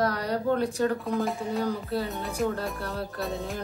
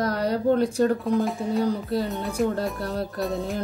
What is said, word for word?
കായ പൊളിച്ചെടുക്കുമ്പോഴത്തേന് നമുക്ക് എണ്ണ ചൂടാക്കാൻ വെക്കാം. അതിന്